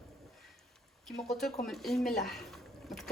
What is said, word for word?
كما قلت لكم الملح